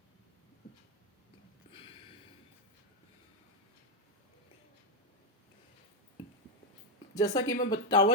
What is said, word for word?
जैसा कि मैं टावर